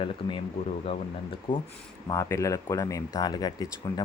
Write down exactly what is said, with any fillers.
పిల్లలకు మేము గురువుగా ఉన్నందుకు మా పిల్లలకు కూడా మేము తాళి కట్టించుకుంటాం.